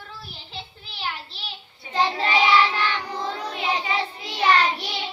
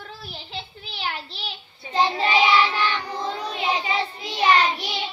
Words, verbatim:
ಯಶಸ್ವಿಯಾಗಿ ಚಂದ್ರಯಾನ ಮೂರು ಯಶಸ್ವಿಯಾಗಿ